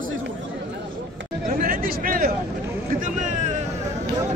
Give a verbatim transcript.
ما عنديش معايا قدام